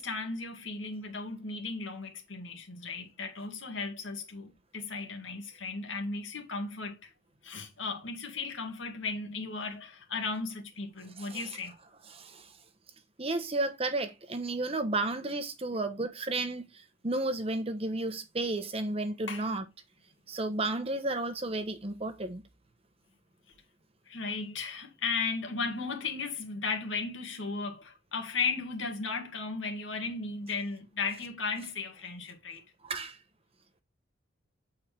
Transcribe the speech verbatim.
understands your feeling without needing long explanations, right? That also helps us to decide a nice friend and makes you comfort, uh, makes you feel comfort when you are around such people. What do you say? Yes, you are correct. And you know, boundaries to a good friend knows when to give you space and when to not. So, boundaries are also very important. Right. And one more thing is that when to show up. A friend who does not come when you are in need, then that you can't say a friendship, right?